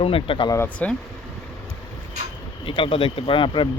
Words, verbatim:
দারুণ একটা কালার আছে, এই কালারটা দেখতে পারেন আপনারা।